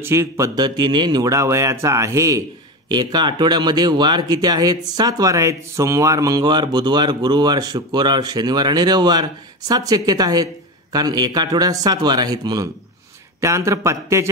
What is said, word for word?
पद्धतीने निवडावयाचा आहे। एका आठवड्यामध्ये वार किती आहेत? सात वार आहेत। सोमवार, मंगळवार, बुधवार, गुरुवार, शुक्रवार, शनिवार आणि रविवार सात शक्यता आहेत, कारण एका आठवड्यात सात वार आहेत म्हणून। त्यानंतर पत्त्याच्या